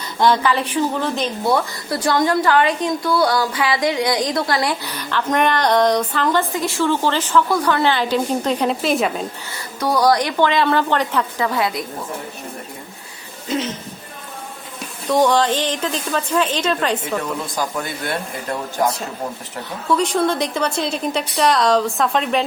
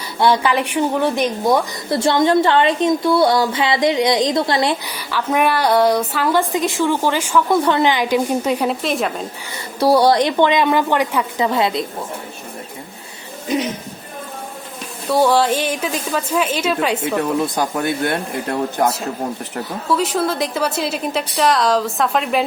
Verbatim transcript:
কালেকশনগুলো দেখবো। তো জমজম টাওয়ারে কিন্তু ভাইয়াদের এই দোকানে আপনারা সানগ্লাস থেকে শুরু করে সকল ধরনের আইটেম কিন্তু এখানে পেয়ে যাবেন। তো এরপরে আমরা পরে থাকতে ভাইয়া দেখবো। তো এটা দেখতে পাচ্ছি ভাই, এটার প্রাইস কত? এটা হলো সাফারি ব্র্যান্ড, এটা হচ্ছে আটশো পঞ্চাশ টাকা। খুবই সুন্দর দেখতে পাচ্ছেন, এটা কিন্তু একটা সাফারি ব্র্যান্ড